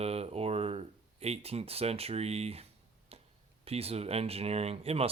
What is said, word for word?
or eighteenth century piece of engineering. It must